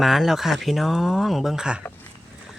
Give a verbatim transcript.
มานแล้วค่ะพี่น้องเบิ่งค่ะ